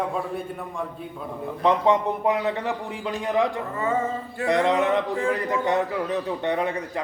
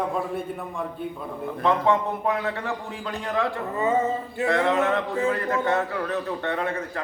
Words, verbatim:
ਫੜ ਲੈ ਜਿੰਨਾ ਮਰਜੀ ਫੜ ਲਿਓ। ਪੰਪਾਂ ਪੰਪਾਂ ਨਾਲ ਕਹਿੰਦਾ ਪੂਰੀ ਬਣੀ ਆ ਰਾਹ ਚ, ਟਾਇਰ ਵਾਲਿਆਂ ਨਾਲ ਪੂਰੀ ਬਣੀ, ਜਿੱਥੇ ਟਾਇਰ ਘੜੋਣੇ ਉੱਥੇ ਟਾਇਰ ਵਾਲੇ ਕਦੇ